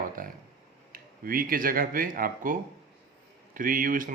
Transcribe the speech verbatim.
होता है। वी के जगह पे आपको थ्री यू